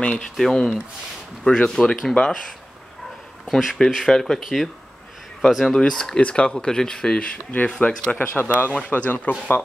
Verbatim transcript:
ter um projetor aqui embaixo com espelho esférico aqui, fazendo isso, esse cálculo que a gente fez de reflexo para a caixa d'água, mas fazendo para ocupar